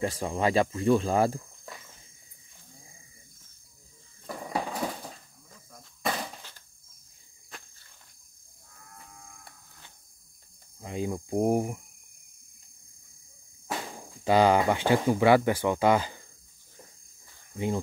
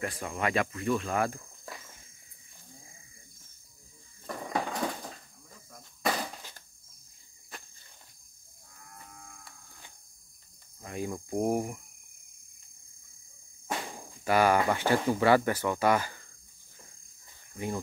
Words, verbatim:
Pessoal, vai dar para os dois lados. Aí, meu povo. Tá bastante nublado, pessoal. Tá vindo